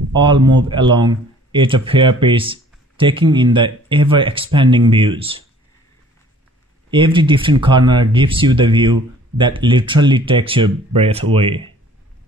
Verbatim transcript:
all move along at a fair pace, taking in the ever-expanding views. Every different corner gives you the view that literally takes your breath away.